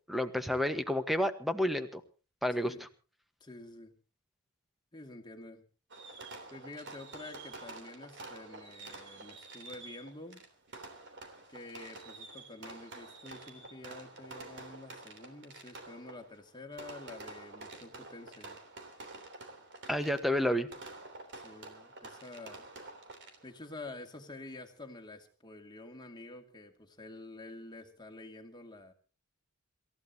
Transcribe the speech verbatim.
lo empecé a ver y como que va, va muy lento, para mi gusto. Sí, sí, sí. Sí, se entiende. Sí, fíjate, otra que también este, me, me estuve viendo, que pues esto también dije, estoy creo que ya estoy en la segunda, estoy esperando la tercera, la de Mushoku Tensei. Ah, ya también la vi. Sí, esa, de hecho esa, esa serie ya hasta me la spoileó un amigo que pues él, él está leyendo la,